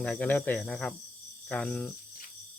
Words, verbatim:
ไหนก็แล้วแต่นะครับการ